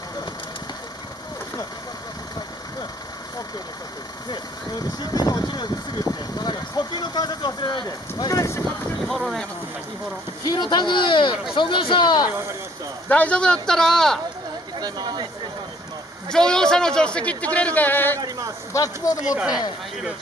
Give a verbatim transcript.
シーピー の落ちるのですぐって。呼吸の観察忘れないで。ヒーロータグ創業者大丈夫だったら乗用車の助手席行ってくれるかい？バックボード持って。